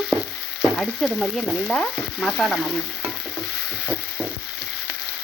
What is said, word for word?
அடித்தது மாதிரியே நல்லா மசாலா மாதிரி